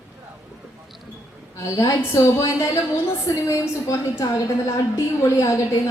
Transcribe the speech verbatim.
Alright, so എന്തായാലും മൂന്ന് സിനിമയും സൂപ്പർ ഹിറ്റ് ആകട്ടെ, നല്ല അടിപൊളി ആകട്ടെ.